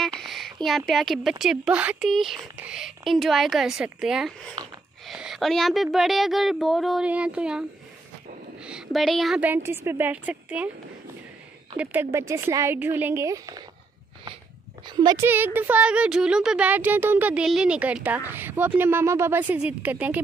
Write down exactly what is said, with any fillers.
यहाँ पे आके बच्चे बहुत ही इंजॉय कर सकते हैं। और यहाँ पे बड़े अगर बोर हो रहे हैं तो यहाँ बड़े यहाँ बेंचेस पे बैठ सकते हैं जब तक बच्चे स्लाइड झूलेंगे। बच्चे एक दफ़ा अगर झूलों पे बैठ जाएं तो उनका दिल ही नहीं करता, वो अपने मामा पापा से ज़िद करते हैं कि